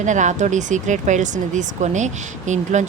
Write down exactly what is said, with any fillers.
రాతోడు ఈ సీక్రెట్ ఫైల్స్ని తీసుకొని ఇంట్లో